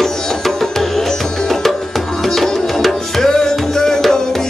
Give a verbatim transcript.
Świętego